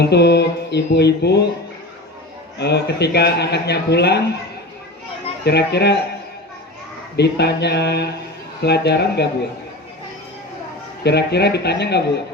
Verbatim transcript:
Untuk ibu-ibu eh, ketika anaknya pulang, kira-kira ditanya pelajaran nggak Bu? Kira-kira ditanya nggak Bu?